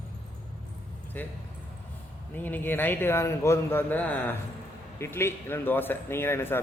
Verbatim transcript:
சரி, நீங்கள் இன்றைக்கி நைட்டு நான் கோதுமை தோசை இட்லி இல்லைன்னு தோசை, நீங்களே என்ன சாப்பிட்டு